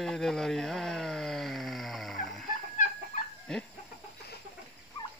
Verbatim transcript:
Dia lari. Ah. Eh?